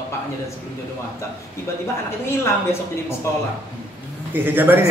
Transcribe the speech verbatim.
bapaknya dan sebelum jodoh mata, tiba-tiba anak itu hilang besok jadi di sekolah. Oke, saya jabarin ya.